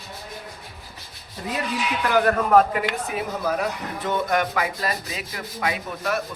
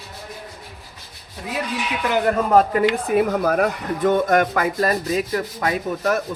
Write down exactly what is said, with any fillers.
rear wheel की तरह अगर हम बात करेंगे, सेम हमारा जो पाइपलाइन ब्रेक पाइप होता है